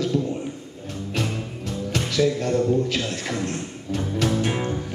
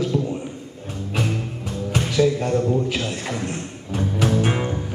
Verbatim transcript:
born. Say, got a boy child coming.